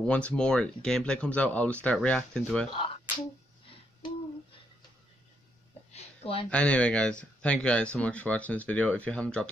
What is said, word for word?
Once more gameplay comes out, I'll start reacting to it. Go on. Anyway guys, thank you guys so much for watching this video. If you haven't dropped